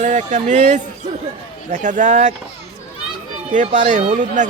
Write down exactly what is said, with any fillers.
একটা মিস, দেখা যাক কে পারে। হলুদ না